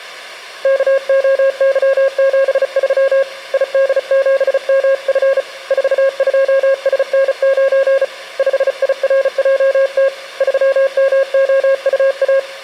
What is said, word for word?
(no speech)